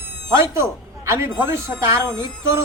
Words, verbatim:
হয়তো আমি ভবিষ্যতে আরো নিত্য